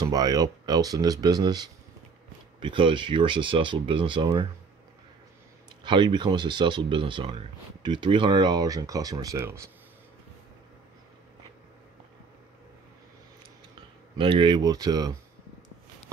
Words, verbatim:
somebody else in this business because you're a successful business owner. How do you become a successful business owner? Do three hundred dollars in customer sales. Now you're able to